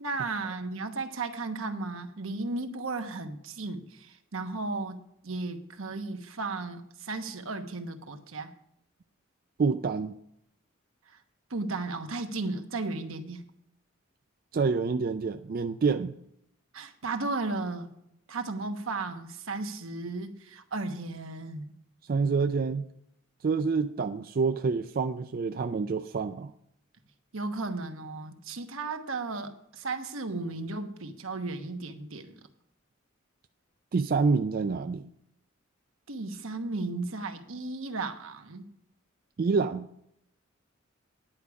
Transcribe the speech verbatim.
那你要再猜看看吗？离尼泊尔很近，然后也可以放三十二天的国家。不丹，不丹哦，太近了，再远一点点。再远一点点，缅甸。答对了，它总共放三十二天。三十二天，这是党说可以放，所以他们就放了。有可能哦，其他的三四五名就比较远一点点了。第三名在哪里？第三名在伊朗。伊朗，